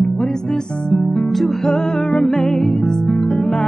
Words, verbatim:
What is this to her amaze?